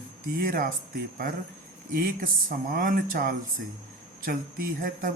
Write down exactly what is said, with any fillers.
दिए रास्ते पर एक समान चाल से चलती है तब